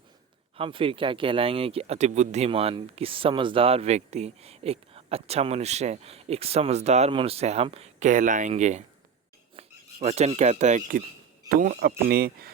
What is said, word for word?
हम फिर क्या कहलाएंगे कि अति बुद्धिमान, कि समझदार व्यक्ति, एक अच्छा मनुष्य, एक समझदार मनुष्य हम कहलाएंगे। वचन कहता है कि तू अपनी